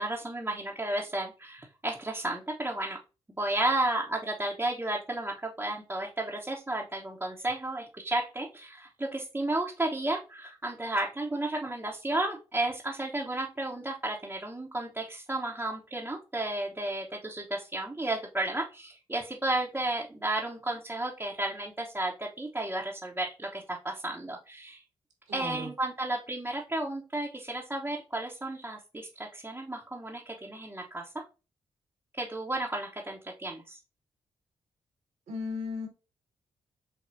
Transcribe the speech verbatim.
razón me imagino que debe ser estresante, pero bueno, voy a, a tratar de ayudarte lo más que pueda en todo este proceso, darte algún consejo, escucharte. Lo que sí me gustaría, antes de darte alguna recomendación, es hacerte algunas preguntas para tener un contexto más amplio, ¿no? de, de, de tu situación y de tu problema, y así poderte dar un consejo que realmente se adapte a ti y te ayude a resolver lo que estás pasando. En Claro. cuanto a la primera pregunta, quisiera saber cuáles son las distracciones más comunes que tienes en la casa, que tú, bueno, con las que te entretienes. Mm,